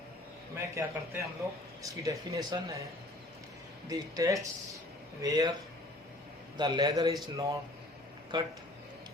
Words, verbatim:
में क्या करते हैं हम लोग, इसकी डेफिनेशन है the test where the leather is not cut